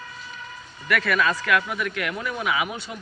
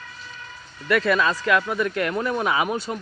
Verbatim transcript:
দেখেন আজকে আপনাদেরকে এমন এমন আমল